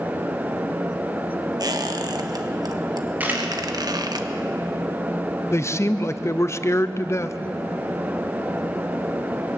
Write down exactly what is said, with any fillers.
They seemed like they were scared to death.